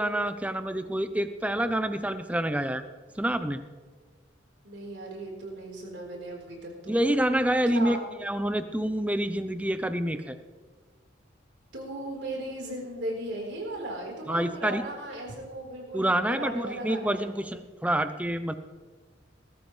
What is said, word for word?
गाना क्या नाम है, देखो एक पहला गाना विशाल मिश्रा ने गाया है, सुना आपने? नहीं यार, ये तो नहीं सुना मैंने अभी तक तो। यही गाना गाया, क्या? रीमेक किया उन्होंने, तू मेरी जिंदगी का रीमेक है। तू मेरी जिंदगी है ये वाला? ये तो हाँ बहुत इसका री, पुराना, हाँ ऐसे तो बिल्कुल पुराना है बट वो गाने का रीमेक लग नहीं वर्जन है। कुछ थोड़ा हटके मत।